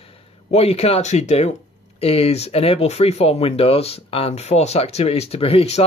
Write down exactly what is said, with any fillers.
What you can actually do is enable freeform windows and force activities to be recycled.